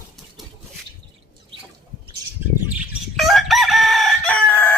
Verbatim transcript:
(no speech)